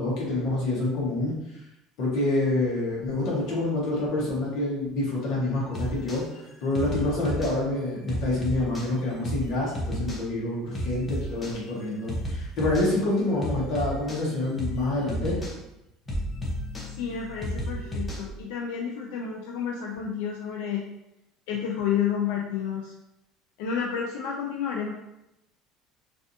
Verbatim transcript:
todos que tenemos así eso en común, porque me gusta mucho cuando encuentro otra persona que disfruta las mismas cosas que yo, pero lastimosamente ahora me, me está diciendo mi mamá que nos quedamos sin gas, entonces me tengo que ir urgente, estoy aquí corriendo. ¿Te parece si continuamos esta conversación más adelante? Sí, me parece perfecto. Y también disfruté mucho conversar contigo sobre este hobby que compartimos. En una próxima continuaremos.